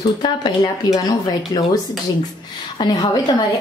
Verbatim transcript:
સૂતા પહેલા પીવાનું વેટ લોસ ડ્રિંક્સ. અને હવે તમારે